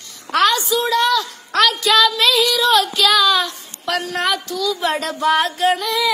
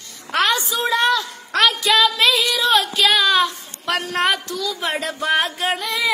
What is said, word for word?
आसूड़ा आख्या में ही रो क्या पन्ना तू बड़ बागण